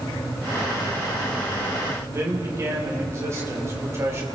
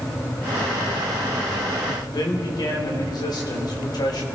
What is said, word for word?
then began an existence which I should